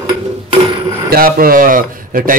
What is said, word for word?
आप टाइप